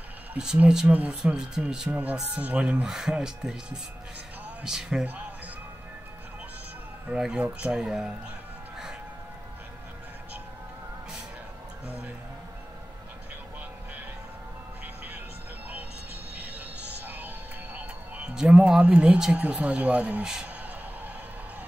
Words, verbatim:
İçime içime vursun ritim, içime bassın volüm. İşte işte içime. Rag Oktay ya. Cemo abi neyi çekiyorsun acaba demiş.